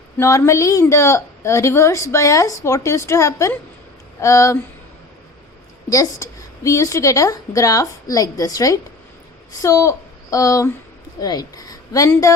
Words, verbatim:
Normally in the uh, reverse bias, what used to happen? Uh, just we used to get a graph like this, right? So, uh, right, when the